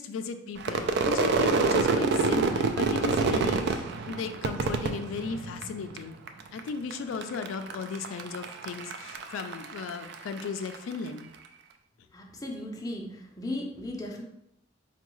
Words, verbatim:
visit people, which I think which is very simple, but it is very like comforting and very fascinating. I think we should also adopt all these kinds of things from uh, countries like Finland. Absolutely. We we definitely